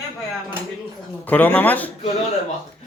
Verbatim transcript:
Bayağı Korona masz? Korona ma.